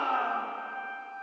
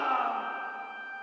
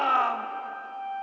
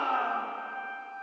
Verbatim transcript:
(no speech)